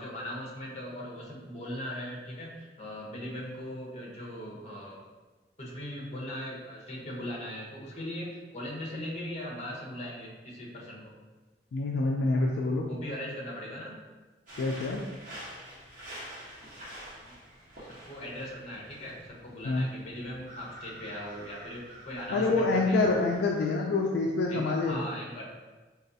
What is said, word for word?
Announcement और वो सब बोलना है, ठीक है? अ, मेरी बहन को अ, जो अ, कुछ भी बोलना है, अ, स्टेज पे बुलाना है, तो उसके लिए कॉलेज में से लेंगे या बाहर से बुलाएँगे किसी पर्सन को? नहीं समझ में नहीं आया, फिर से बोलो। वो भी अरेंज करना पड़ेगा ना? क्या क्या? सबको एड्रेस करना है, ठीक है? सबको बुलाना है हाँ। कि मेरी मैम आप स्टेज पे आओ, या फिर कोई अरे वो अनाउंसमेंट करनी है। एंकर एंकर चाहिए ना, जो स्टेज पे एंकर, संभाले। हाँ, एंकर।